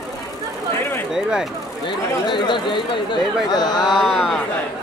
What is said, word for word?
जहीर भाई जहीर भाई इधर जहीर भाई इधर हाँ